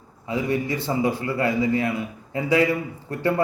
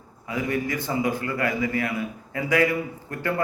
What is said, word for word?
അതൊരു വലിയൊരു സന്തോഷമുള്ള കാര്യം തന്നെയാണ്. എന്തായാലും കുറ്റം